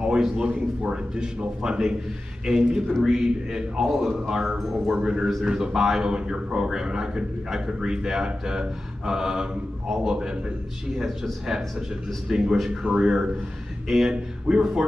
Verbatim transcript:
always looking for additional funding. And you can read in all of our award winners, there's a bio in your program, and I could I could read that, uh, um, all of it, but she has just had such a distinguished career. And we were fortunate